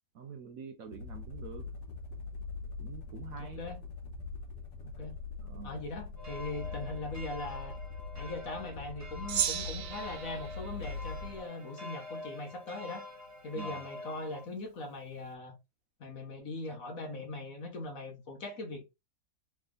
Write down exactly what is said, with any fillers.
Không thì mình đi tàu điện ngầm cũng được, cũng, cũng hay. Ok, ok. Ờ gì đó thì tình hình là bây giờ là nãy giờ tao mày bàn thì cũng cũng cũng khá là ra một số vấn đề cho cái buổi sinh nhật của chị mày sắp tới rồi đó. Thì bây giờ mày coi là thứ nhất là mày mày mày mày đi hỏi ba mẹ mày, nói chung là mày phụ trách cái việc